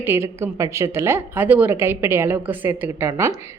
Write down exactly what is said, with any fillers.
இருக்கும் பட்சத்தில் அது ஒரு கைப்பிடி அளவுக்கு சேர்த்துக்கிட்டோன்னா